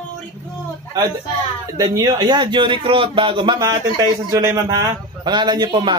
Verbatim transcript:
Uh, the new, yeah, new recruit bago. Ma'am, atin tayo sa July, ma'am, ha? Pangalan niyo po, ma'am.